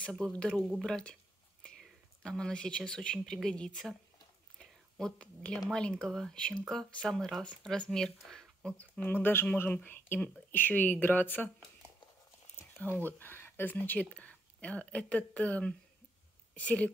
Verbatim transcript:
с собой в дорогу брать. Нам она сейчас очень пригодится. Вот для маленького щенка в самый раз размер. Вот мы даже можем им еще и играться. Вот, значит, этот э, силикон